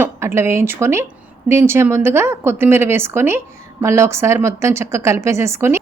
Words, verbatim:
అట్లా వేయించుకొని దించే ముందుగా కొత్తిమీర వేసుకొని మళ్ళీ ఒకసారి మొత్తం చక్కగా కలిపేసేసుకొని